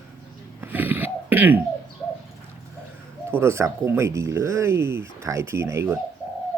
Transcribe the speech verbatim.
โทรศัพท์ก็ไม่ดีเลยถ่ายทีไหนก็